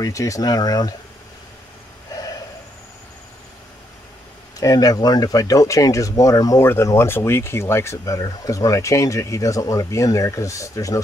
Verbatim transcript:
What are you chasing that around? And I've learned if I don't change his water more than once a week, he likes it better. Because when I change it, he doesn't want to be in there because there's no